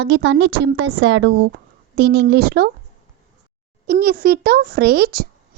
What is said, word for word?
కాగితాన్ని చింపేశాడు. దీని ఇంగ్లీష్లో, in a fit of raise